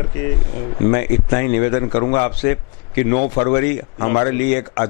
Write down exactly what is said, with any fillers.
मैं इतना ही निवेदन करूंगा आपसे कि नौ फरवरी हमारे लिए एक